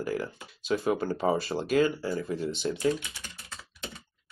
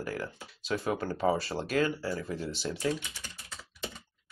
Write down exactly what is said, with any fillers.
the data. So if we open the PowerShell again, and if we do the same thing,